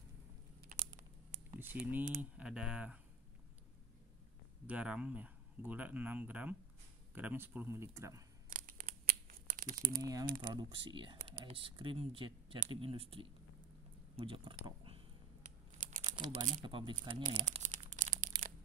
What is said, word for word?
Di sini ada garam ya, gula enam gram, garamnya sepuluh miligram. Di sini yang produksi ya, es krim Jet Jatim Industri Mojokerto. Oh banyak ya pabrikannya ya.